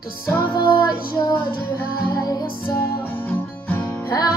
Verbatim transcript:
Då sa vad gör du här? Jag sa